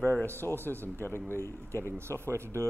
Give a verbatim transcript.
various sources and getting the getting the software to do it.